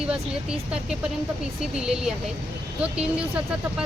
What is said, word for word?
दिवस म्हणजे तीस तारखेपर्यंत पी सी दिलेली आहे. जो तीन दिवसाचा तपास